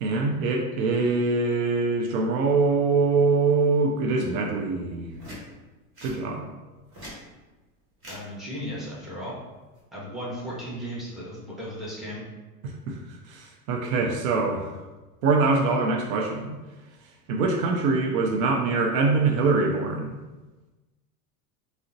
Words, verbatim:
And it is drum roll. It is medley. Good job. I'm a genius after all. I've won fourteen games to the, with this game. Okay, so four thousand dollars next question. In which country was the mountaineer Edmund Hillary born?